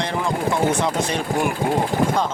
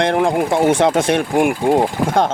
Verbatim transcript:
Mayroon akong kausap sa cellphone ko.